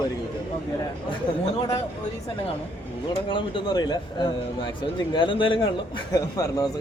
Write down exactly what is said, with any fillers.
മൂന്നോടെ കാണാൻ പറ്റുമെന്ന് അറിയില്ല. മാക്സിമം ചിങ്ങാൻ എന്തായാലും കാണണം. മരണമാസം